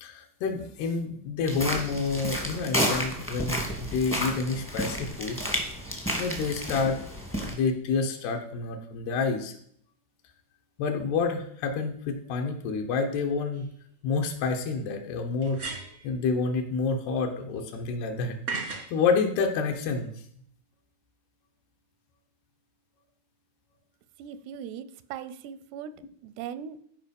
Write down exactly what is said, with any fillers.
Then in they home, uh, you know, anytime when they eat any spicy food, then they start, they tears start coming out from their eyes. But what happened with pani puri? Why they want more spicy in that, or more? They want it more hot, or something like that. So what is the connection? See, if you eat spicy food, then